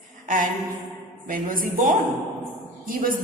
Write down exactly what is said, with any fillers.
And when was he born? He was